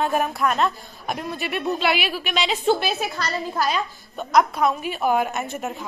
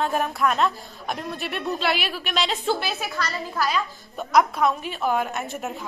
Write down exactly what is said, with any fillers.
गरम खाना। अभी मुझे भी भूख लगी है क्योंकि मैंने सुबह से खाना नहीं खाया, तो अब खाऊंगी और अंश उधर खा